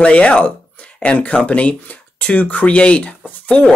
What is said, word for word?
Pleyel and Company to create four